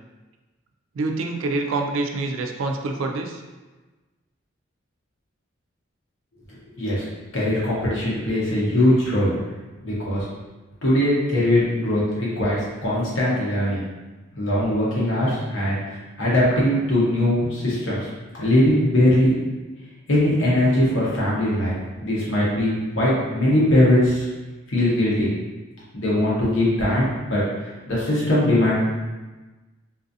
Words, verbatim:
Do you think career competition is responsible for this? Yes, career competition plays a huge role because today career growth requires constant learning, long working hours, and adapting to new systems, leaving barely any energy for family life. This might be why many parents feel guilty. They want to give time, but the system demands